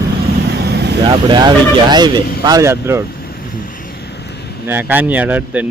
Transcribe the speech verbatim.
આપણે આવી ગયા હાઈવે પાળિયાદ રોડ ને કાનિયાડ અડધે